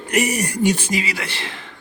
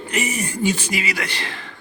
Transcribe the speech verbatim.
I nic nie widać.